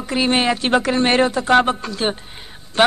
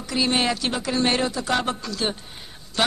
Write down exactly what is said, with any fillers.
बकरी में अची बकरी में तो का